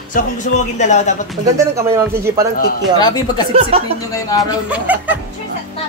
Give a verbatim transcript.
So kung gusto mo maging dalawa, dapat... Ang ganda ng kamay ni Ma'am C J, parang uh, kikiyaw. Grabe yung pagkasipsip ninyo ngayong araw, no?